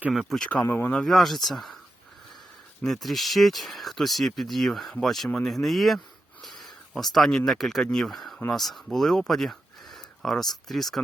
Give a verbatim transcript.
такими пучками вона в'яжеться. Не тріщить, хтось її під'їв, бачимо, не гниє. Останні декілька днів у нас були опади, а розтріскана